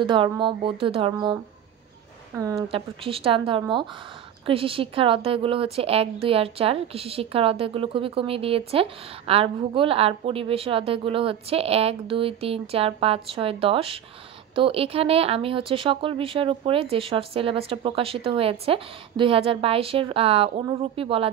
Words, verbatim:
ধর্ম, বৌদ্ধ ধর্ম, তারপর খ্রিস্টান ধর্ম। কৃষি শিক্ষার অধ্যায়গুলো হচ্ছে এক, দুই আর চার। কৃষি শিক্ষার অধ্যায়গুলো খুবই কমিয়ে দিয়েছে। আর ভূগোল আর পরিবেশের অধ্যায়গুলো হচ্ছে এক, দুই, তিন, চার, পাঁচ, ছয়, দশ। তো এখানে আমি হচ্ছে সকল বিষয়ের উপরে যে শর্ট সিলেবাসটা প্রকাশিত হয়েছে দুই হাজার বাইশের অনুরূপী বলা